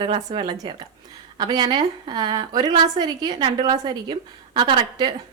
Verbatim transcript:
Glass വെള്ളം ചേർക്കാം. അപ്പോൾ ഞാൻ ഒരു ഗ്ലാസ് അരിക്ക് രണ്ട് ഗ്ലാസ് അരിക്കും ആ കറക്റ്റ്